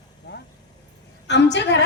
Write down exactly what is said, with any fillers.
आमच्या घरात